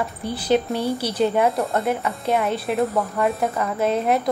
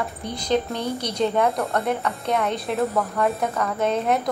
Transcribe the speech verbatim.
आप V shape में ही कीजिएगा। तो अगर आपके आई शेडो बाहर तक आ गए हैं तो